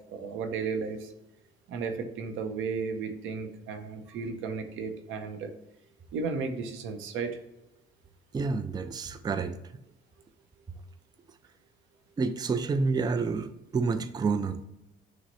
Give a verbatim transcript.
uh, our daily lives and affecting the way we think and feel, communicate, and even make decisions, right? Yeah, that's correct. Like social media are too much grown up.